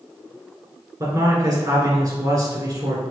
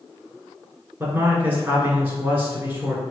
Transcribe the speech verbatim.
But Monica's happiness was to be short.